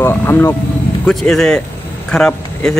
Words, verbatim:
तो हम लोग कुछ ऐसे ख़राब ऐसे